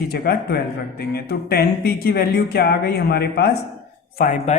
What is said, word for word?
की जगह ट्वेल्व रख देंगे। तो टेन पी की वैल्यू क्या आ गई हमारे पास, फाइव बाई